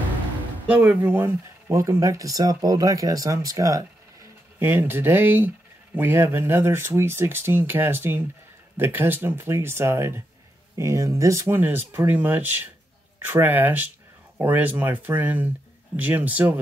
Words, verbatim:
Hello everyone, welcome back to Southpaw Diecast. I'm Scott, and today we have another Sweet sixteen casting, the custom fleet side, and this one is pretty much trashed, or as my friend Jim Silva